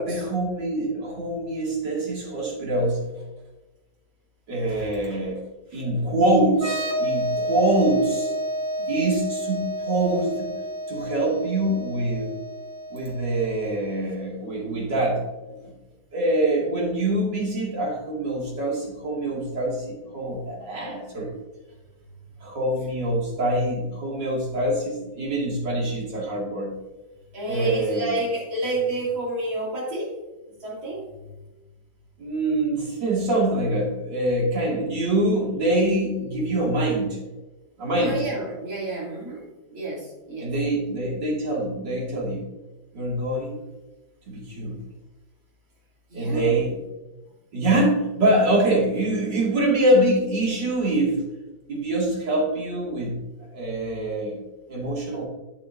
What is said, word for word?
Home- homeostasis hospitals, uh, in quotes, in quotes, is supposed to help you with with the with, with that. Uh, when you visit a homeostasis, homeostasis, home, ah, sorry, homeostasis, homeostasis, even in Spanish, it's a hard word. Uh, it's Uh, like like the homeopathy, something. mm, something like that. Uh, kind. You they give you a mind, a Oh mind, yeah, yeah, yeah. Mm-hmm. Yes, and yes. they they they tell they tell you you're going to be cured, and Yeah. they yeah. But okay, it, it wouldn't be a big issue if if just help you with uh, emotional.